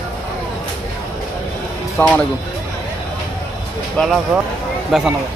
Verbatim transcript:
আসসালামু আলাইকুম। বেচা নেবে